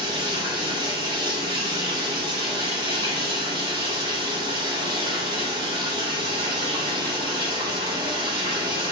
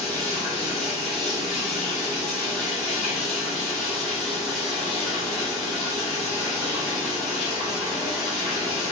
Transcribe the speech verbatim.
(no speech)